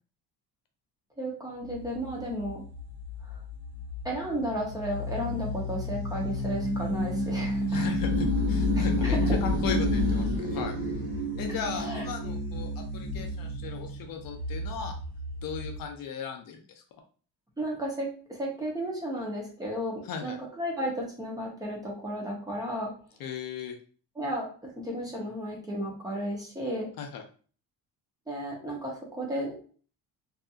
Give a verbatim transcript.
ていう感じで、まあ、でも選んだらそれを選んだことを正解にするしかないし。めっちゃかっこいいこと言ってますね。はい。え、じゃあ今のこうアプリケーションしてるお仕事っていうのはどういう感じで選んでるんですか？なんかせ設計事務所なんですけど、はいはい。なんか海外とつながってるところだから、へえ。いや、事務所の雰囲気も明るいし、はいはい。で、なんかそこで